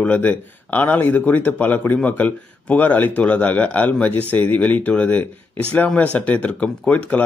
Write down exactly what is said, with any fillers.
உள்ளது. ஆனால் இது குறித்து பல குடிமக்கள் புகார் அளித்துள்ளதாக அல் மஜித் செய்தி வெளியிட்டுள்ளது. இஸ்லாமிய சட்டத்திற்கும் குவைத்